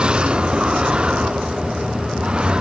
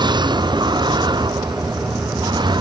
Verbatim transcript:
(no speech)